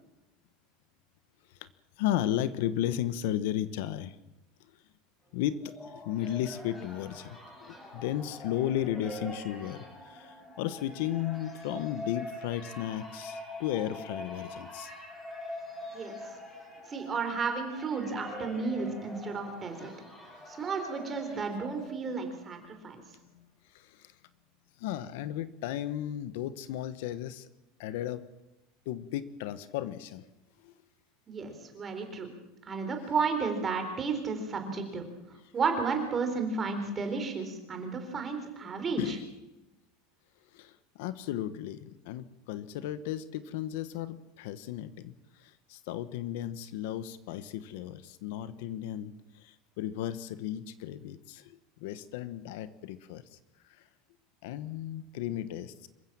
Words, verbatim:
Ah, like replacing surgery chai with mildly sweet version, then slowly reducing sugar, or switching from deep fried snacks to air fried versions. Yes. See, or having fruits after meals instead of dessert. Small switches that don't feel like sacrifice. Ah, and with time, those small changes added up to big transformation. Yes, very true. Another point is that taste is subjective. What one person finds delicious, another finds average. Absolutely, and cultural taste differences are fascinating. South Indians love spicy flavors, North Indian prefers rich gravies, Western diet prefers and creamy tastes.